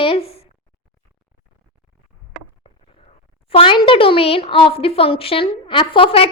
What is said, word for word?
is find the domain of the function f of x